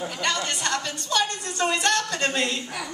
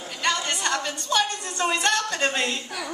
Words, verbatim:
And now this happens. Why does this always happen to me?